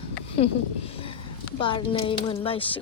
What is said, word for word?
बार नै मोनबाय